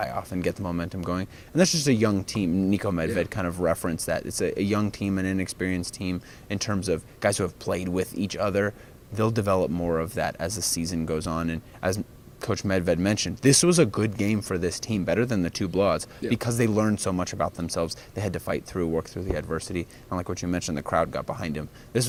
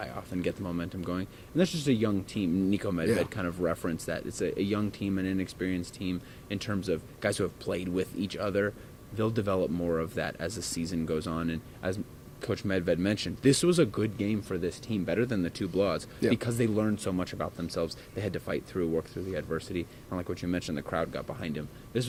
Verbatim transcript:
off and get the momentum going. And that's just a young team. Nico Medved yeah. kind of referenced that. It's a, a young team, an inexperienced team in terms of guys who have played with each other. They'll develop more of that as the season goes on. And as Coach Medved mentioned, this was a good game for this team, better than the two blowouts, yeah. because they learned so much about themselves. They had to fight through, work through the adversity. And like what you mentioned, the crowd got behind him. This